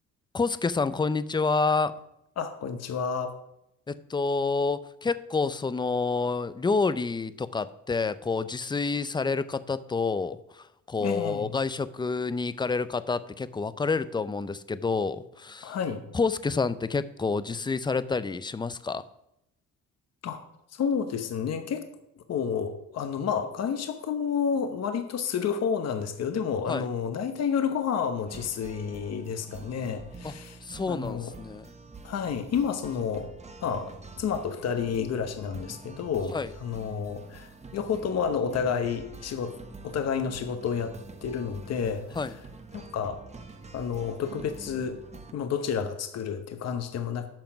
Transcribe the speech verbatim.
コスケさん、こんにちは。あ、こんにちは。えっと、結構その料理とかってこう自炊される方とええ、こう外食に行かれる方って結構分かれると思うんですけど、はい。コスケさんって結構自炊されたりしますか？あ、そうですね。結構、あの、まあ、外食も割とする方なんですけど、でも、あはい。の、大体夜ご飯はもう自炊ですかね。あ、そうなんですあの、ね。はい。今、その、まあ、妻と二人暮らしなんですけど、はい。あの、両方とも、あの、お互い仕事、お互いの仕事をやってるので、はい。なんか、あの、特別、もうどちらが作るっていう感じでもな